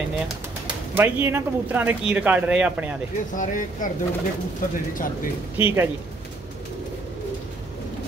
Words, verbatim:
ਬਾਈ ਜੀ ਇਹਨਾਂ ਕਬੂਤਰਾਂ ਦੇ ਕੀ ਰਿਕਾਰਡ ਰਹੇ ਆਪਣਿਆਂ ਦੇ? ਇਹ ਸਾਰੇ ਘਰ ਦੇ ਉੱਡਦੇ ਕਬੂਤਰ ਨੇ ਜੀ, ਚੱਲਦੇ। ਠੀਕ ਹੈ ਜੀ।